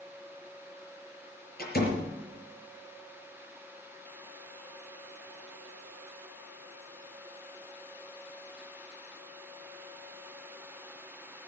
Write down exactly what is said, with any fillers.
(no speech)